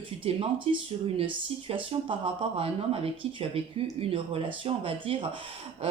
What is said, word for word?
Tu t'es menti sur une situation par rapport à un homme avec qui tu as vécu une relation, on va dire, euh,